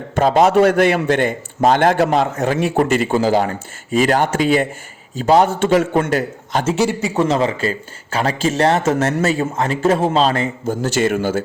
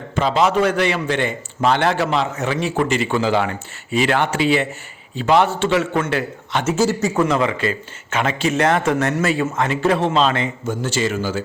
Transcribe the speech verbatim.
പ്രഭാതോദയം വരെ മാലാഖമാർ ഇറങ്ങിക്കൊണ്ടിരിക്കുന്നതാണ്. ഈ രാത്രിയെ ഇബാദത്തുകൾ കൊണ്ട് അധികരിപ്പിക്കുന്നവർക്ക് കണക്കില്ലാത്ത നന്മയും അനുഗ്രഹവുമാണ് വന്നു ചേരുന്നത്.